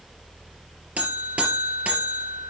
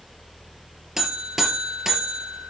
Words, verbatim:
(no speech)